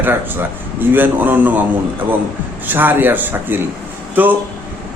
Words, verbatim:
Even অনন্য মামুন এবং শাহরিয়ার শাকিল। তো